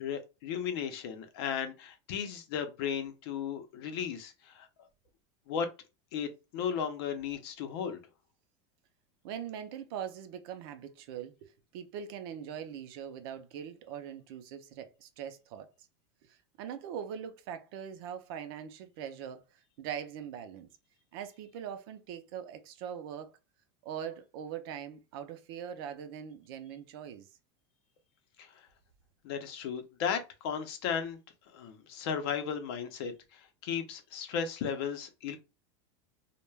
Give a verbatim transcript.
re- rumination and teach the brain to release what it no longer needs to hold. When mental pauses become habitual, people can enjoy leisure without guilt or intrusive stre- stress thoughts. Another overlooked factor is how financial pressure drives imbalance, as people often take up extra work or overtime out of fear rather than genuine choice. That is true. That constant um, survival mindset keeps stress levels